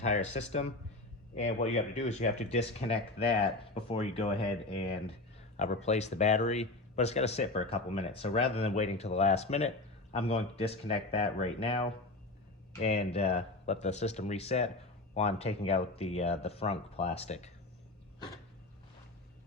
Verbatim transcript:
entire system. And what you have to do is you have to disconnect that before you go ahead and uh, replace the battery, but it's got to sit for a couple minutes. So rather than waiting till the last minute, I'm going to disconnect that right now and uh, let the system reset while I'm taking out the, uh, the front plastic.